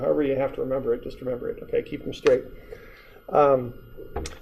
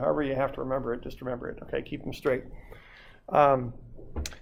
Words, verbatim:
However you have to remember it, just remember it. Okay, keep them straight. Um,